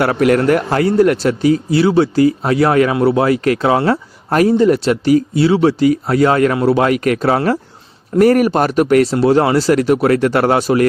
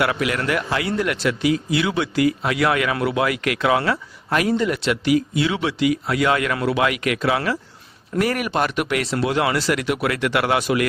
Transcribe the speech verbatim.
தரப்பிலிருந்து ஐந்து லட்சத்தி இருபத்தி ஐயாயிரம் ரூபாய் கேட்குறாங்க. ஐந்து லட்சத்தி இருபத்தி ஐயாயிரம் ரூபாய் கேட்குறாங்க. நேரில் பார்த்து பேசும்போது அனுசரித்து குறைத்து தரதா சொல்லி